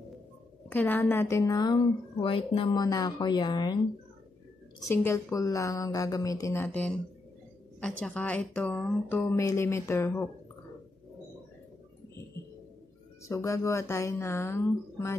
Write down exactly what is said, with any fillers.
Kailangan natin ng white na Monaco yarn. Single pull lang ang gagamitin natin. At saka itong two millimeter hook. So, gagawa tayo ng